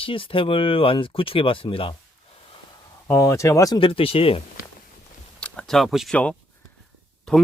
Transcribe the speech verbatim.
스텝을 완, 구축해 봤습니다. 어, 제가 말씀드렸듯이, 자, 보십시오.